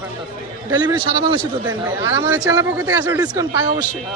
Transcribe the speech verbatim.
Delivery সারা বাংলাদেশে তো দেন ভাই, আর আমাদের চ্যানেলের পক্ষ থেকে আসলে ডিসকাউন্ট পাই অবশ্যই।